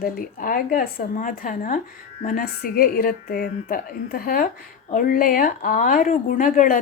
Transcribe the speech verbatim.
ಆಗ ಸಮಾಧಾನ ಮನಸ್ಸಿಗೆ ಇರುತ್ತೆ ಅಂತ. ಇಂತಹ ಒಳ್ಳೆಯ ಆರು ಗುಣಗಳನ್ನು